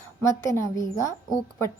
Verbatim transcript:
ಮತ್ತು ನಾವೀಗ ಊಕ್ಪಟ್ಟಿ